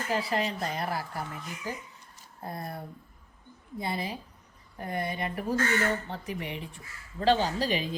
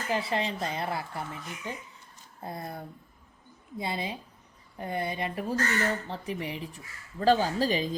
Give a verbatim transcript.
കഷായം തയ്യാറാക്കാൻ വേണ്ടിയിട്ട് ഞാൻ രണ്ട് മൂന്ന് കിലോ മത്തി മേടിച്ചു. ഇവിടെ വന്നു കഴിഞ്ഞ്